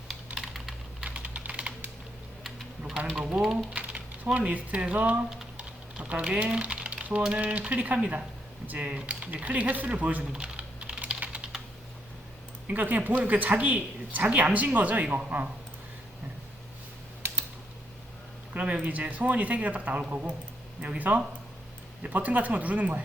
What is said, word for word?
가는 거고, 소원 리스트에서 각각의 소원을 클릭합니다. 이제, 이제 클릭 횟수를 보여주는 거. 그러니까 그냥 보, 그 자기 자기 암신 거죠, 이거. 어. 네. 그러면 여기 이제 소원이 세 개가 딱 나올 거고, 여기서 이제 버튼 같은 거 누르는 거예요.